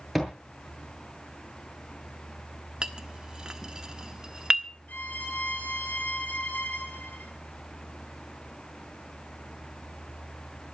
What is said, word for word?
(no speech)